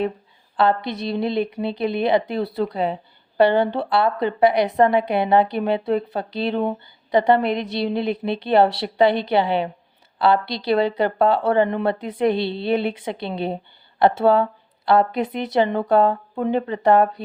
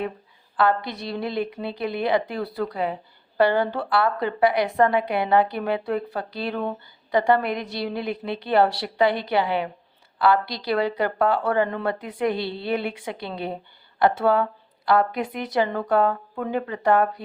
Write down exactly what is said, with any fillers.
आपकी जीवनी लिखने के लिए अति उत्सुक है, परंतु आप कृपया ऐसा न कहना कि मैं तो एक फ़कीर हूँ तथा मेरी जीवनी लिखने की आवश्यकता ही क्या है। आपकी केवल कृपा और अनुमति से ही ये लिख सकेंगे, अथवा आपके श्री चरणों का पुण्य प्रताप ही